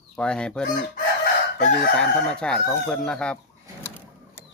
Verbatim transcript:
ปล่อยให้เพิ่นไปอยู่ตามธรรมชาติของเพิ่นนะครับ